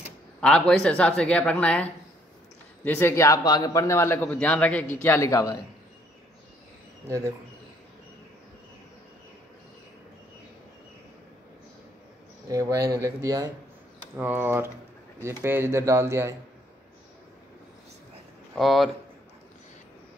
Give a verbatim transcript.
आपको इस हिसाब से गैप रखना है जैसे कि आपको आगे पढ़ने वाले को भी ध्यान रखे कि क्या लिखा हुआ है। ये देखो, ये भाई ने लिख दिया है और ये पेज इधर डाल दिया है और